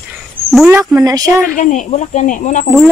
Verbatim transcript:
Bulak mana siya? Bulak gani, bulak gani. Muna ko.